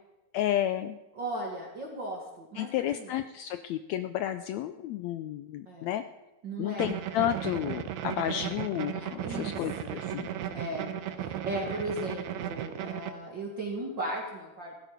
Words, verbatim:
É. Olha, eu gosto, É mas assim interessante isso aqui, porque no Brasil não É, né, não não é tem tanto abajur, essas Isso. coisas assim. É. É, por exemplo, hã, eu tenho um quarto, meu quarto